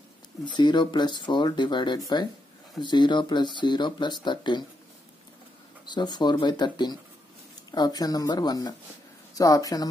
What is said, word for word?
zero plus four divided by zero plus zero plus thirteen. So four by thirteen. Option number one. So option number